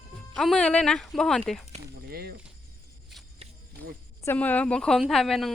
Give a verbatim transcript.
เอามือเลยนะบ่หอนติเสมอบังคมทายไปน้อง